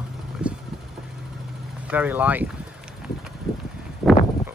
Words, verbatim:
Very light.